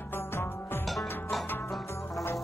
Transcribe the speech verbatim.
(no speech)